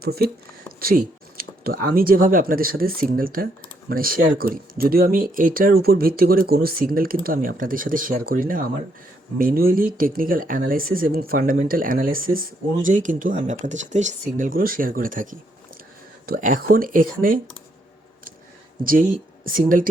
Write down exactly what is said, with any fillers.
Four feet three. তো আমি যেভাবে আপনাদের সাথে সিগন্যালটা মানে শেয়ার করি, যদিও আমি এইটার উপর ভিত্তি করে কোনো সিগন্যাল কিন্তু আমি আপনাদের সাথে শেয়ার করি না, আমার ম্যানুয়ালি টেকনিক্যাল অ্যানালাইসিস এবং ফান্ডামেন্টাল অ্যানালাইসিস অনুযায়ী কিন্তু আমি আপনাদের সাথে সিগন্যালগুলো শেয়ার করে থাকি। তো এখন এখানে যেই সিগন্যালটি